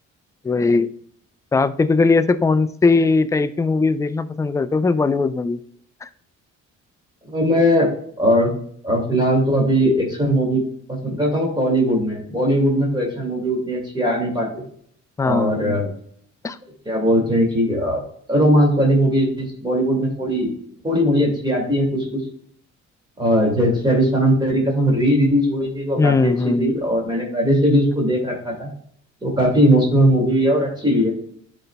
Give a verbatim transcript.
वही। तो आप टिपिकली ऐसे कौन सी टाइप की मूवीज देखना पसंद करते हो फिर बॉलीवुड में भी? तो मैं और और फिलहाल तो अभी एक्शन मूवी पसंद करता हूँ टॉलीवुड में। बॉलीवुड में तो एक्शन मूवी उतनी अच्छी आ नहीं पाती। और हाँ। अ, क्या बोलते हैं कि रोमांस वाली मूवी बॉलीवुड में थोड़ी थोड़ी मोड़ी अच्छी आती है कुछ कुछ। और जैसे अभी सनम तेरी कसम री रिलीज हुई थी तो काफी हम्म अच्छी थी हम्म। और मैंने पहले से भी उसको देख रखा था। तो काफी इमोशनल मूवी है और अच्छी भी है।